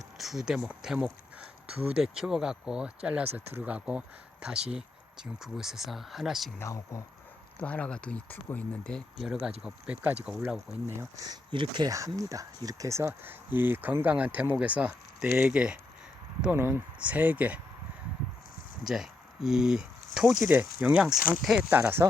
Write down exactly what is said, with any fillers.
두 대목, 대목 두 대 키워갖고 잘라서 들어가고 다시 지금 그곳에서 하나씩 나오고 또 하나가 눈이 트고 있는데 여러 가지가 몇 가지가 올라오고 있네요. 이렇게 합니다. 이렇게 해서 이 건강한 대목에서 네 개 또는 세 개 이제 이 토질의 영양 상태에 따라서